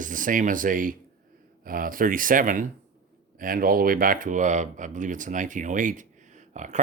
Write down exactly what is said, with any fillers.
is the same as a uh, thirty-seven, and all the way back to, uh, I believe it's a nineteen oh eight uh, car.